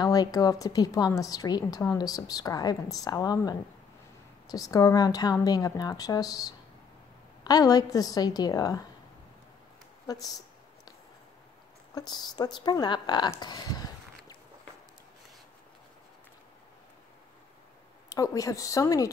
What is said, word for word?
I like go up to people on the street and tell them to subscribe and sell them and just go around town being obnoxious. I like this idea. Let's let's let's bring that back. Oh, we have so many